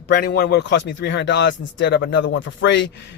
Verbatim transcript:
brand new one would cost me three hundred dollars instead of another one for free.